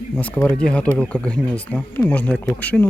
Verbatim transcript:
На сковороді готовилка гнезда. Ну, можна як локшину